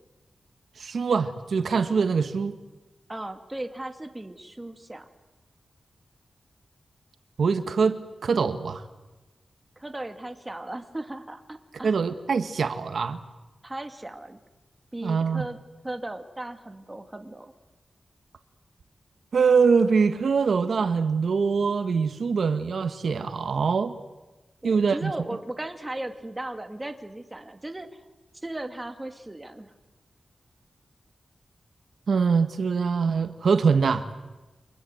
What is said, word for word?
书啊，就是看书的那个书。哦，对，它是比书小。不会是蝌蝌蚪吧？蝌蚪也太小了。蝌蚪太小了。太小了，比蝌蝌蚪大很多很多。呃，比蝌蚪大很多，比书本要小，对不对？其实我我我刚才有提到的，你再仔细想想，就是吃了它会死人。嗯，吃了它河豚呐、啊。